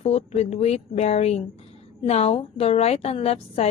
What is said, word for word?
foot with weight bearing. Now, the right and left side